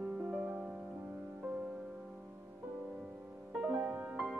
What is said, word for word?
(no speech)